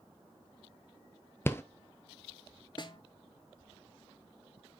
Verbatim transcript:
(no speech)